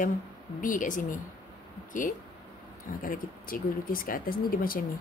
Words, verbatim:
B kat sini. Okey. Ha, kalau kita, cikgu lukis kat atas ni dia macam ni.